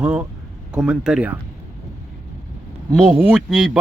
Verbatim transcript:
коментаря. Могутній